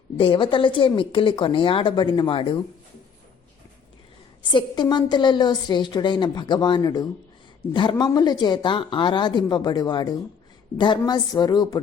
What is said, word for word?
దేవతలచే మిక్కిలి కొనయాడబడినవాడు, శక్తిమంతులలో శ్రేష్ఠుడైన భగవానుడు, ధర్మముల చేత ఆరాధింపబడువాడు, ధర్మస్వరూపుడు.